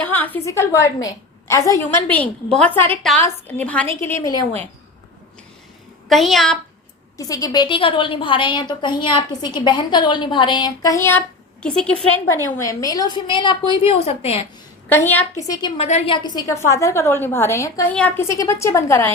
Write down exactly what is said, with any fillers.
यहाँ physical world में as a human being बहुत सारे टास्क निभाने के लिए मिले हुए हैं। कहीं आप किसी की बेटी का रोल निभा रहे हैं, तो कहीं आप किसी की बहन का रोल निभा रहे हैं, कहीं आप किसी के फ्रेंड बने हुए हैं, मेल और फीमेल आप कोई भी हो सकते हैं, कहीं आप किसी के मदर या किसी का फादर का रोल निभा रहे हैं, कहीं आप किसी के बच्चे बनकर आए